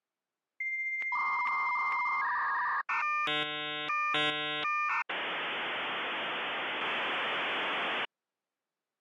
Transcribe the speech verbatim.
(no speech)